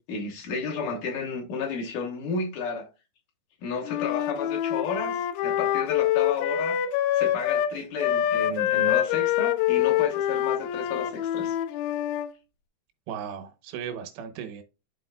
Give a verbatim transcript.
y s- ellos lo mantienen una división muy clara. No se trabaja más de ocho horas y a partir de la octava hora se paga el triple en, en- en horas extra y no puedes hacer más de tres horas extras. Wow, se oye bastante bien.